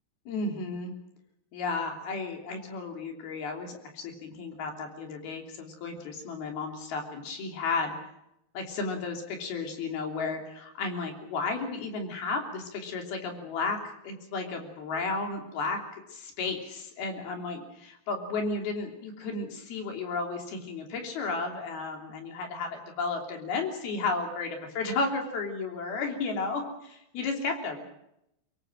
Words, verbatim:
Mhm. Yeah, I I totally agree. I was actually thinking about that the other day 'cause I was going through some of my mom's stuff and she had, like, some of those pictures, you know, where I'm like, "Why do we even have this picture?" It's like a black it's like a brown black space, and I'm like but when you didn't you couldn't see what you were always taking a picture of, um, and you had to have it developed and then see how great of a photographer you were, you know? You just kept 'em.